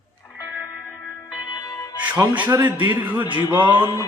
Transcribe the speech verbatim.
সংসারে দীর্ঘ জীবন